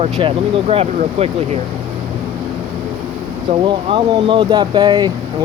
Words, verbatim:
Chat. Let me go grab it real quickly here. So we'll, I'll unload that bay. And